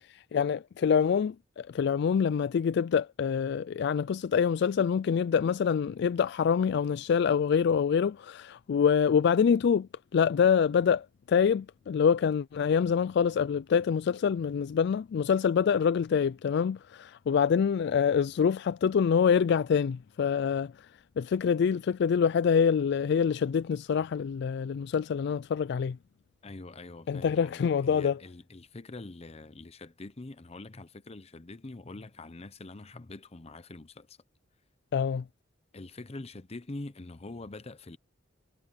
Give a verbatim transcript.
يعني في العموم في العموم لما تيجي تبدأ آه، يعني قصة أي مسلسل ممكن يبدأ مثلا يبدأ حرامي أو نشال أو غيره أو غيره، و- وبعدين يتوب. لا، ده بدأ تايب، اللي هو كان أيام زمان خالص قبل بداية المسلسل. بالنسبة لنا المسلسل بدأ الراجل تايب تمام، وبعدين آه، الظروف حطته إن هو يرجع تاني. فالفكرة دي الفكرة دي الوحيدة هي اللي هي اللي شدتني الصراحة لل- للمسلسل إن أنا أتفرج عليه. ايوه ايوه أنت إيه فاهم. رأيك في الموضوع هي ده؟ ال- الفكره اللي اللي شدتني، انا هقول لك على الفكره اللي شدتني واقول لك على الناس اللي انا حبيتهم معاه في المسلسل. اه. الفكره اللي شدتني ان هو بدأ في